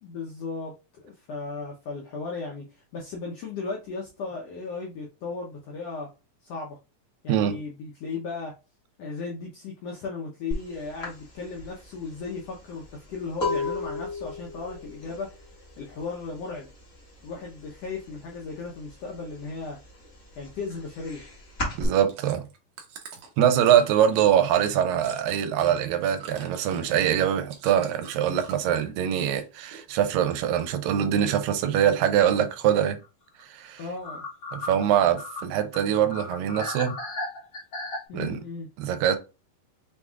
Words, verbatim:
بالظبط. ف... فالحوار يعني، بس بنشوف دلوقتي يا اسطى اي اي بيتطور بطريقه صعبه. مم. يعني بتلاقيه بقى زي الديب سيك مثلا، وتلاقيه قاعد بيتكلم نفسه وازاي يفكر، والتفكير اللي هو بيعمله مع نفسه عشان يطلع لك الاجابه. الحوار مرعب. الواحد خايف من حاجه زي كده في المستقبل، ان هي يعني تأذي البشريه. بالظبط آه. في نفس الوقت برضه حريص على أي على الإجابات، يعني مثلا مش أي إجابة بيحطها، يعني مش هيقول لك مثلا اديني شفرة، مش, مش هتقول له اديني شفرة سرية لحاجة يقول لك خدها اهي. اه. فهم في الحتة دي برضه حامين نفسه م- من م. ذكاء